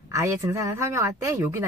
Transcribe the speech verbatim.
아예 증상을 설명할 때 여기나